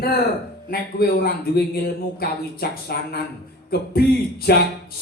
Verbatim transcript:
bener nek kowe ora duwe ilmu kawicaksanan kebijaksanaan